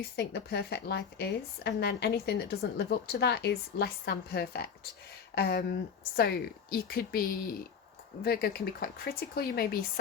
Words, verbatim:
think the perfect life is, and then anything that doesn't live up to that is less than perfect. Um, so you could be, Virgo can be quite critical, you may be